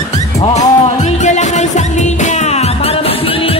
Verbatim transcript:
Oo, linya lang na isang linya para mapili.